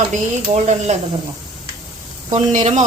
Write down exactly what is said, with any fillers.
அப்படியே கோல்டனில் இது பண்ணணும் பொன்னிறமாக